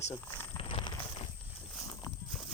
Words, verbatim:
So